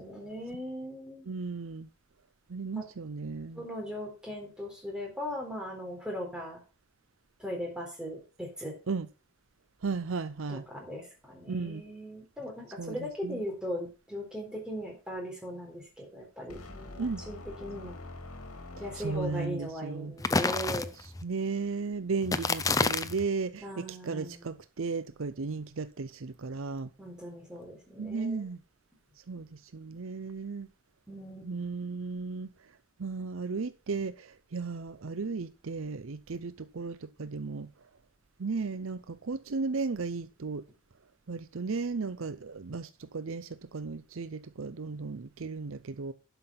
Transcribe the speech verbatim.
ね。うん、ありまあすよね。との条件とすれば、まあ、あの、お風呂がトイレバス別うん。はいはいはとかですかい。うん。ね。でもなんかそれだけでそうですね。言うと条件的にはいっぱいありそうなんですけど、やっぱりね、家うん。賃的にも安い方がそうなんいいのはいいですよ。んで、ねえ、便利なところで、は駅からい、近くてとか言うと人気だったりするから。本当にそうですね。ねえ、そうですよね。うん、うーん、まあ歩いて、いや、歩いて行けるところとかでも、ねえ、なんか交通の便がいいと、割とね、なんかバスとか電車とか乗り継いでとかどんどん行けるんだけど、